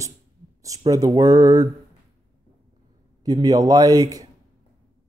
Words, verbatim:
spread the word. Give me a like.